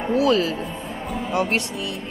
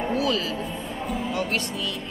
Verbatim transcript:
pool, obviously.